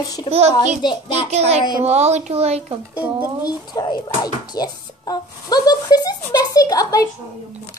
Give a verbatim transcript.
I should have Look, you, it that you can time. like roll into like a ball. In the meantime, I guess. Uh, Mama, Chris is messing up my.